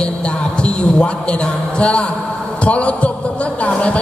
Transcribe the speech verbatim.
เรียนดาบที่วัดเนี่ยนะใช่ป่ะพอเราจบสำนักดาบอะไรไป